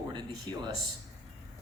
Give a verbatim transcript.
already heal us